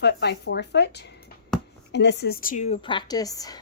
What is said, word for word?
foot by four foot. And this is to practice